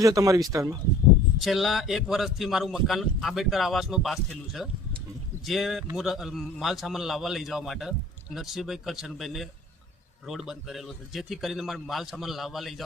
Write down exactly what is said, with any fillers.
જો તમારા વિસ્તારમાં છેલ્લા એક વર્ષથી મારું મકાન આંબેડકર આવાસમાં પાસ થયેલું છે, જે માલ સામાન લાવવા લઈ જવા માટે નરસિંહભાઈ કરશનભાઈને રોડ બંધ કરેલો છે, જેથી કરીને મારે માલ સામાન લાવવા લઈ જવા